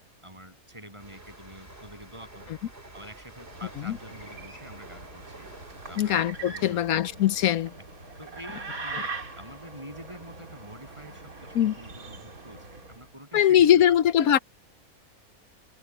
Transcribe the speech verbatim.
আমার ছেলে বা মেয়েকে তুমি ওদেরকে দোয়া করো। হুম। আবার একসাথে পা হুম। চার জন মিলে বসে আমরা গান করছি। তো আমার গান কাছে করছেন বা গান শুনছেন। হ্যাঁ, তো এই মানে আমাদের নিজেদের মধ্যে একটা modified সবকিছু হুম। নতুন, নতুন ভাবে চলছে। আমরা কোনটাই মানে ফিক্সড নিজেদের রাখছি মধ্যে না। একটা ভা